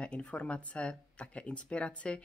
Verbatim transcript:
informace, také inspiraci.